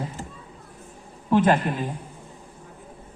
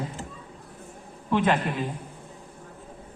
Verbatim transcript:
पूजा के लिए।